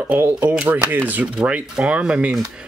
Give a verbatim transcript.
all over his right arm. I mean,